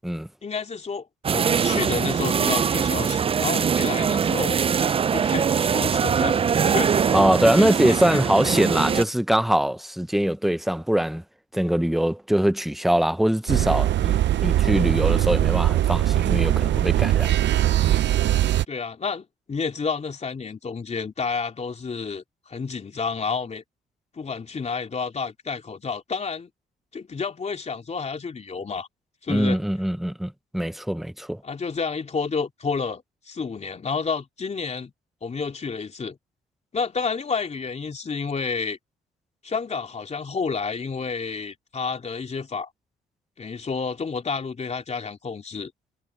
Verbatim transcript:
嗯，应该是说我们确诊的时候知道这个消息，然后回来的时候，哦，对啊，那也算好险啦，就是刚好时间有对上，不然整个旅游就会取消啦，或是至少你去旅游的时候也没办法很放心，因为有可能会被感染。对啊，那你也知道，那三年中间大家都是很紧张，然后每不管去哪里都要戴戴口罩，当然就比较不会想说还要去旅游嘛。是不是？嗯嗯嗯嗯嗯，没错没错。啊，就这样一拖就拖了四五年，然后到今年我们又去了一次。那当然，另外一个原因是因为香港好像后来因为它的一些法，等于说中国大陆对它加强控制，